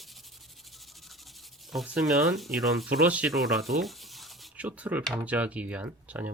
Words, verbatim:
없으면 이런 브러쉬로라도 쇼트를 방지하기 위한 전용